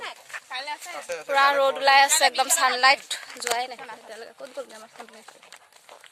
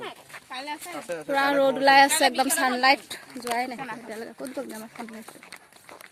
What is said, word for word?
পুৰা ৰ'দ ওলাই আছে, একদম ছানলাইট যোৱাই নাই এতিয়ালৈকে। ক'ত গ'ল আমাৰ ছানলাইট?